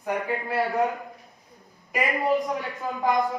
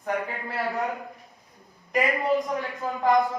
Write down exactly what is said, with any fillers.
circuit में अगर ten moles of electron पास हो